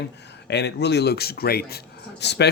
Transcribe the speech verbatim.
and it really looks great. Especially